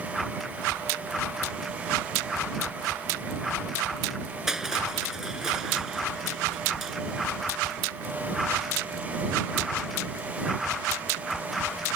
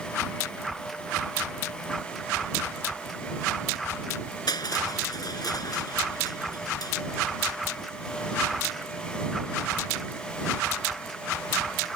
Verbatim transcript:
(no speech)